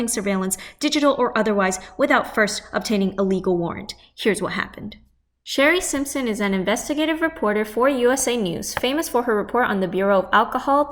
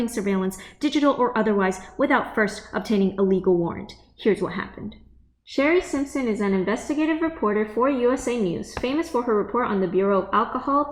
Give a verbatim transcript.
surveillance, digital or otherwise, without first obtaining a legal warrant. Here's what happened. Sherry Simpson is an investigative reporter for U S A News, famous for her report on the Bureau of Alcohol,